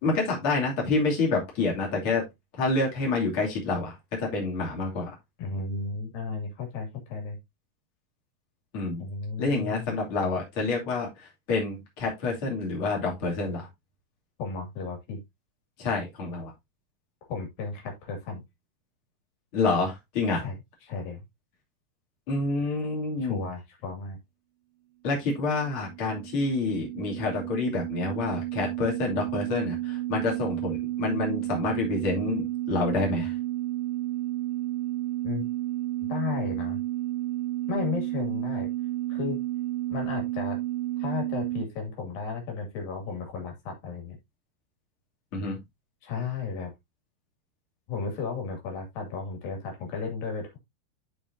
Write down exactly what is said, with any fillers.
มันก็จับได้นะแต่พี่ไม่ใช่แบบเกลียดนะแต่แค่ถ้าเลือกให้มาอยู่ใกล้ชิดเราอ่ะก็จะเป็นหมามากกว่าอืมอ่านี่เข้าใจเข้าใจเลยอืมแล้วอย่างเงี้ยสำหรับเราอ่ะจะเรียกว่าเป็น cat person หรือว่า dog person ล่ะผมเหรอหรือว่าพี่ใช่ของเราอ่ะผมเป็น cat person เหรอจริงอ่ะใช่ใช่เลยอืมชัวร์ชัวร์มากและคิดว่าการที่มี category แบบเนี้ยว่า cat person dog person อ่ะมันจะส่งผลมันมันสามารถ represent เราได้ไหมอืมได้นะไม่ไม่เชิงได้คือมันอาจจะถ้าจะพรีเซนต์ผมได้น่าจะเป็นฟีลว่าผมเป็นคนรักสัตว์อะไรเงี้ยอือฮึใช่แบบผมรู้สึกว่าผมเป็นคนรักสัตว์พอผมเจอสัตว์ผมก็เล่นด้วยไปทุก